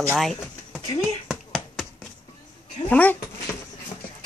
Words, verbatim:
light. Come here. Come, Come on.